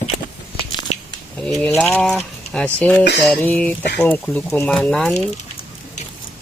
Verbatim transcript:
Inilah hasil dari tepung glukomanan